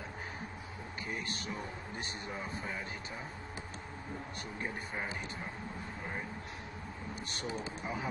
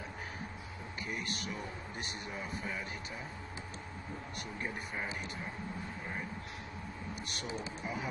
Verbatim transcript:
Okay, so this is our fired heater. So get the fired heater. Alright. So I'll have